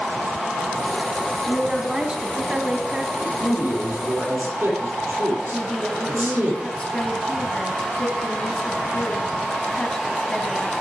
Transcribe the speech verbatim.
You are obliged to pick away plastic. Indians were unspeakable truths. You do everything you can. Spray tea and fifteen minutes of food. Touch that better.